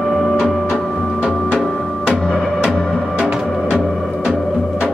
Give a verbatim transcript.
(no speech)